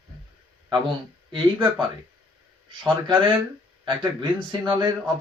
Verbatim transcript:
এবং এই ব্যাপারে সরকারের একটা গ্রিন সিগন্যালের